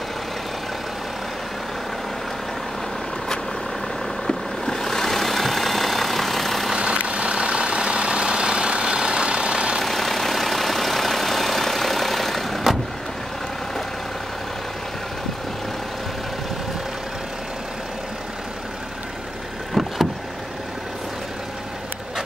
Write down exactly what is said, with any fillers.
(no speech)